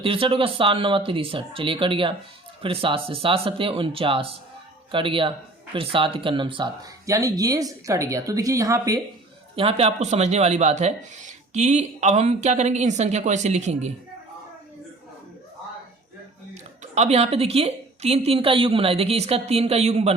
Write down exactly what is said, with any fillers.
तिरसठ हो गया, सात नवा तिरसठ, चलिए कट गया। फिर सात से, सात सत्ते उनचास, कट गया। फिर सात इक्यानम सात, यानी ये कट गया। तो देखिए यहाँ पे यहाँ पे आपको समझने वाली बात है कि अब हम क्या करेंगे, इन संख्या को ऐसे लिखेंगे। तो अब यहाँ पे देखिए तीन तीन का युग्म बनाए, देखिए इसका तीन का युग्म बना